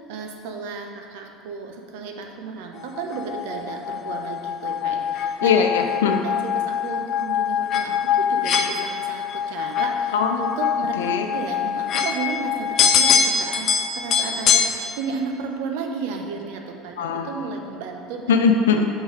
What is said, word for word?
Eee, setelah kakakku setelah iparku merantau kan bener-bener nggak ada perjuangan gitu ya, Kak, ya. Nah, Iya iya, mhm. intensitas aku untuk kunjungi mertua aku tuh juga jadi salah satu cara untuk Oh, mere apa oke. ya, untuk aku tuh akhirnya merasa dekat lagi karena perasaan ada punya anak perempuan lagi akhirnya tuh kan, itu mulai Oh. membantu Mhm mhm.